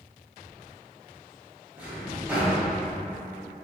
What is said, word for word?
(no speech)